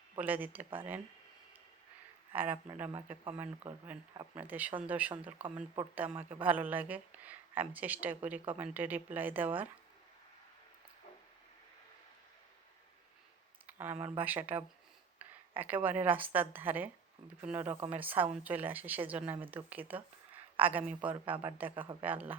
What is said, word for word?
বলে দিতে পারেন, আর আপনারা আমাকে কমেন্ট করবেন। আপনাদের সুন্দর সুন্দর কমেন্ট পড়তে আমাকে ভালো লাগে, আমি চেষ্টা করি কমেন্টে রিপ্লাই দেওয়ার। আর আমার বাসাটা একেবারে রাস্তার ধারে, বিভিন্ন রকমের সাউন্ড চলে আসে, সেজন্য আমি দুঃখিত। আগামী পর্বে আবার দেখা হবে। আল্লাহ।